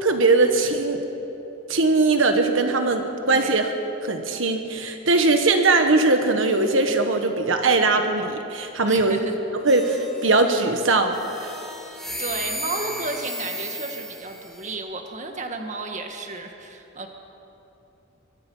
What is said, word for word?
特别的亲亲昵的，就是跟他们关系很亲。但是现在就是可能有一些时候就比较爱答不理，他们有一会比较沮丧。对，猫的个性感觉确实比较独立，我朋友家的猫也是，呃。